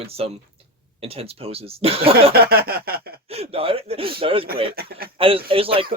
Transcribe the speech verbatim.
in some intense poses. no, it, no, it was great. And it was, it was like